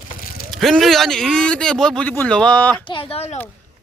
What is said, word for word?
Henry, ani, eh, tingnan boy, budi pun lawa. Kaya daw law.